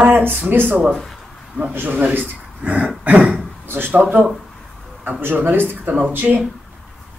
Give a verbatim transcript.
Това е смисълът на журналистиката. Защото ако журналистиката мълчи,